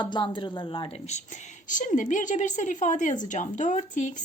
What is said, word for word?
adlandırılırlar demiş. Şimdi bir cebirsel ifade yazacağım. dört x